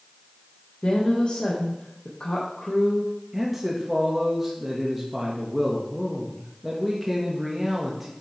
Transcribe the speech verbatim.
Then of a sudden the cock crew. Hence it follows that it is by the will alone that we can in reality